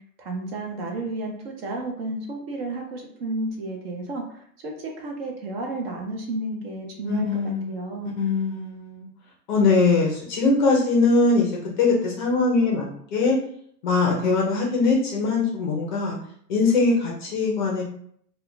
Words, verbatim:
당장 나를 위한 투자 혹은 소비를 하고 싶은지에 대해서 솔직하게 대화를 나누시는 게 중요할 것 음. 같아요. 음. 어 네. 수 지금까지는 이제 그때그때 상황에 맞게 마 대화를 하긴 했지만 좀 뭔가 인생의 가치관에